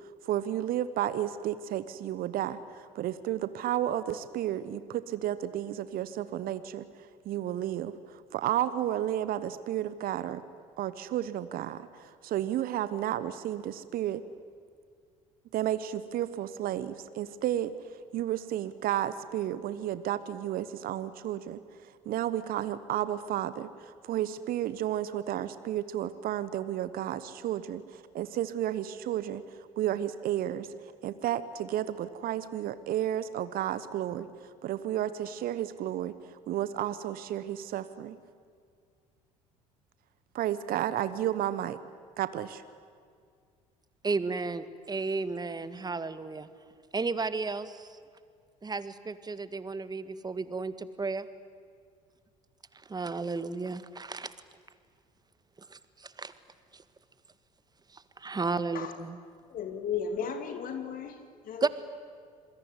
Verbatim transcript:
For if you live by its dictates, you will die. But if through the power of the Spirit you put to death the deeds of your sinful nature, you will live. For all who are led by the Spirit of God are, are children of God. So you have not received a spirit that makes you fearful slaves. Instead, you received God's Spirit when he adopted you as his own children. Now we call him Abba, Father, for his Spirit joins with our spirit to affirm that we are God's children. And since we are his children, we are his heirs. In fact, together with Christ, we are heirs of God's glory. But if we are to share his glory, we must also share his suffering. Praise God. I yield my mic. God bless you. Amen. Amen. Hallelujah. Anybody else has a scripture that they want to read before we go into prayer? Hallelujah. Hallelujah. Hallelujah. May I read one more? Go.